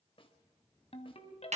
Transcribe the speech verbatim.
(no speech)